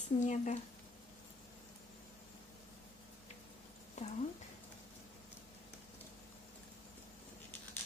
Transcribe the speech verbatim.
снега. Так.